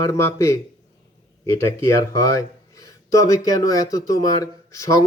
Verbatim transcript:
আর মাপে, এটা কি আর হয়? তবে কেন এত তোমার সং